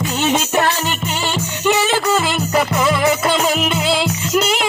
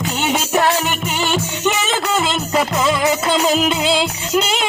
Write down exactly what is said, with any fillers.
జీవితానికి ఎలుగు వెంక పోకముందే